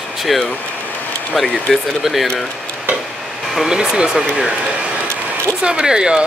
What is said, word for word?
chill. I'm about to get this and a banana. Hold on, let me see what's over here. What's over there, y'all?